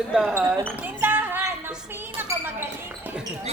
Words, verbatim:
Tindahan. Tindahan ng pinakamagaling.